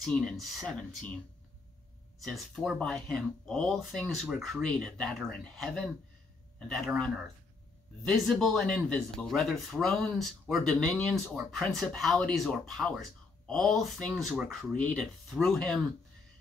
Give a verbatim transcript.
sixteen and seventeen. It says, for by him all things were created that are in heaven and that are on earth, visible and invisible, whether thrones or dominions or principalities or powers. All things were created through him